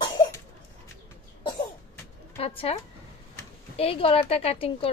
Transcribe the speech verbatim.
আচ্ছা এই গলাটা কাটিং